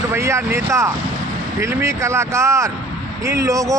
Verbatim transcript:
भैया नेता, फिल्मी कलाकार, इन लोगों